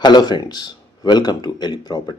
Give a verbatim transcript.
Hello friends, welcome to Elite Property.